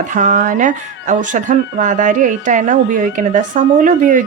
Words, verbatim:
പ്രധാന ഔഷധം വാതാരി ആയിട്ടാണ് ഉപയോഗിക്കുന്നത്. സമൂലം ഉപയോഗിക്കുന്നത്